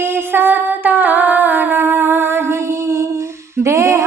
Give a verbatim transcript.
सत्ता नाही देह